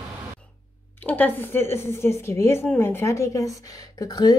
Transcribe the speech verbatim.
Und das ist, das ist jetzt gewesen, mein fertiges, gegrilltes